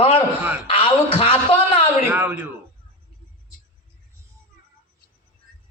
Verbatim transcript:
પણ આવ ખાતો ના આવડ્યું